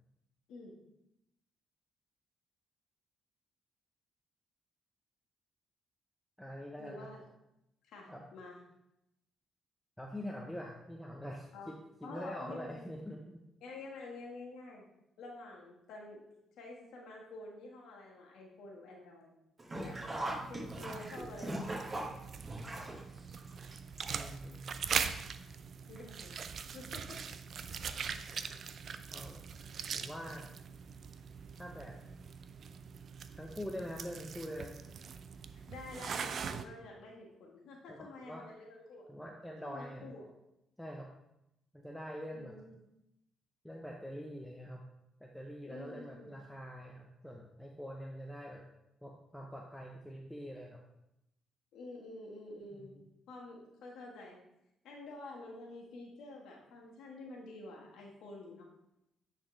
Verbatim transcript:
嗯อ่านี้แล้วกันนะหรือว่าค่ะครับมาเอาพี่ถามดีกว่าพี่ถามกัน อ๋อ คิดคิอ๋อดไม่ค่อยออกเท่าไหร่ งั้นงั้นงั้นงั้นง่ายง่ายๆระหว่างตอนใช้สมาร์ทโฟนยี่ห้ออะไรล่ะ iPhone หรือ Android คุณโบชอบอะไรมากกว่ากันเออผมว่าถ้าแบบทั้งคู่ได้ไหมครับเรื่องทั้งคู่ได้ไหมได้ได้เราอยากได้เหตุผล ผม ทำไมผมว่าอะทำไมเลือกทั้งคู่อะผมว่า ชอบ Android เนี่ยทั้งคู่ใช่ครับมันจะได้เรื่องอืแบบมเรื่องแบตเตอรี่อย่างเงี้ยครับแบตเตอรี่อืแล้วก็เรื่องแบบราคามครับส่วน iPhone เนี่ยมันจะได้แบบพวกความปลอดภัย security เลยครับอืมอืมอืมอืมอืมความเข้าเข้าใจ Android มันจะมีฟีเจอร์แบบฟังก์ชันที่มันดีกว่า iPhone อยู่เนาะ